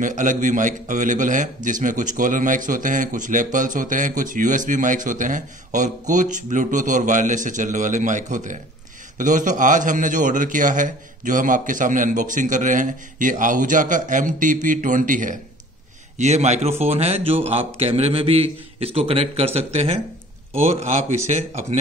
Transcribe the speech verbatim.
में अलग भी माइक अवेलेबल है, जिसमें कुछ कॉलर माइक्स होते हैं, कुछ लैपल्स होते हैं, कुछ यूएसबी माइक्स होते हैं और कुछ ब्लूटूथ और वायरलेस से चलने वाले माइक होते हैं। तो दोस्तों आज हमने जो ऑर्डर किया है, जो हम आपके सामने अनबॉक्सिंग कर रहे हैं, ये आहूजा का एम टी पी ट्वेंटी है। ये माइक्रोफोन है जो आप कैमरे में भी इसको कनेक्ट कर सकते हैं और आप इसे अपने